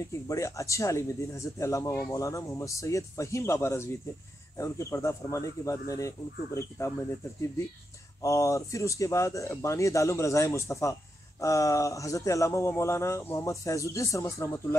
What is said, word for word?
एक बड़े अच्छे आलिम दीन हज़रत अल्लामा व मौलाना मोहम्मद सैयद फ़हीम बाबा रज़वी थे। उनके पर्दा फरमाने के बाद मैंने उनके ऊपर एक किताब मैंने तरतीब दी और फिर उसके बाद बानी दालुम रज़ाए मुस्तफ़ा हज़रत अल्लामा व मौलाना मोहम्मद फैज़ुद्दीन सरमस रहमतुल्लाह